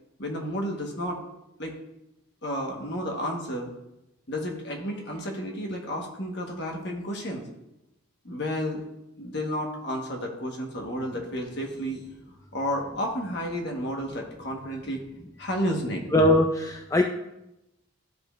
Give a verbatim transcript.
When the model does not like uh, know the answer, does it admit uncertainty, like asking the clarifying questions? Well, they'll not answer that questions on models that fail safely or often highly than models that confidently hallucinate. Well, I